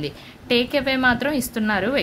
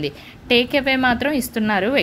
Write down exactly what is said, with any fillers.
Take away మాత్రం ఇస్తున్నారు.